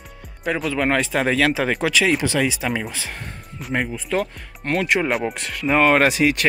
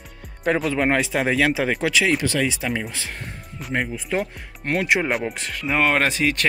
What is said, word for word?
Pero pues bueno, ahí está de llanta de coche y pues ahí está, amigos. Me gustó mucho la Boxer. No, ahora sí, che.